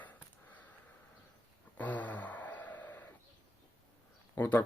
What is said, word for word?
Отак